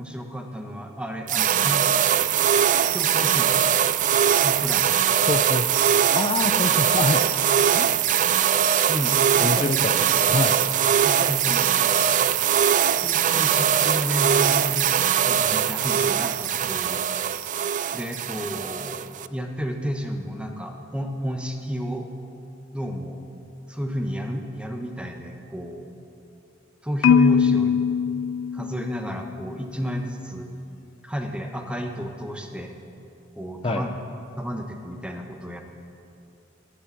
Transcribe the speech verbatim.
面白かったのはあれ、あれ、曲をそうそう、ああ、そうそう、うん、面白かった。はい。で、こうやってる手順もなんか音, 音式をどうもそういうふうにやるやるみたいで、こう投票用紙を数えながらこういちまいずつ針で赤い糸を通してこう束ねていくみたいなことをやる。